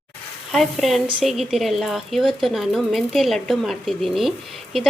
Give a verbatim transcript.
Hi friends, ಹೇಗಿದ್ದೀರಲ್ಲ? ಇವತ್ತು ನಾನು ಮೆಂತ್ಯ ಲಡ್ಡು ಮಾಡ್ತಿದ್ದೀನಿ. ಇದ